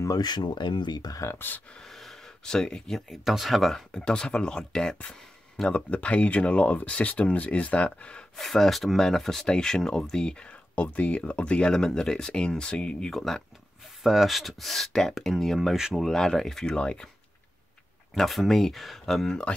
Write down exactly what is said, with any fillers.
emotional envy, perhaps. So it, you know, it does have a it does have a lot of depth. Now, the the page in a lot of systems is that first manifestation of the of the of the element that it's in. So you you got that first step in the emotional ladder, if you like. Now, for me, um, I